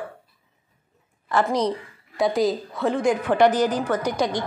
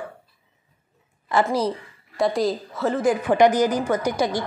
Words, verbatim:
আপনি তাতে হলুদের ফোঁটা দিয়ে দিন প্রত্যেকটা গিট